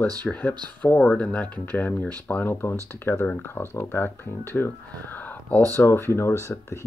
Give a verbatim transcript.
Twist your hips forward, and that can jam your spinal bones together and cause low back pain too. Also, if you notice that the